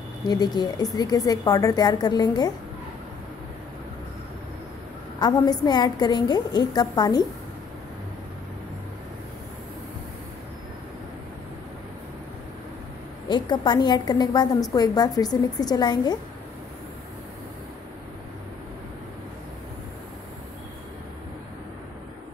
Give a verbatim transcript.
ये देखिए इस तरीके से एक पाउडर तैयार कर लेंगे। अब हम इसमें ऐड करेंगे एक कप पानी। एक कप पानी ऐड करने के बाद हम इसको एक बार फिर से मिक्सी चलाएंगे।